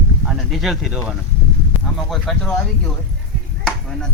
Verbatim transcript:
અને ડીઝલથી ધોવાનું. આમાં કોઈ કચરો આવી ગયો હોય તો એના